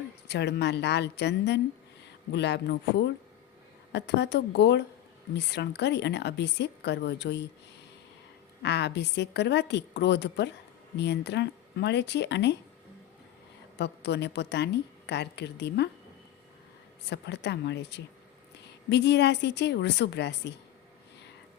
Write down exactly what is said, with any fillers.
જળમાં લાલ ચંદન, ગુલાબનું ફૂલ અથવા તો ગોળ મિશ્રણ કરી અને અભિષેક કરવો જોઈએ. આ અભિષેક કરવાથી ક્રોધ પર નિયંત્રણ મળે છે અને ભક્તોને પોતાની કારકિર્દીમાં સફળતા મળે છે. બીજી રાશિ છે વૃષભ રાશિ.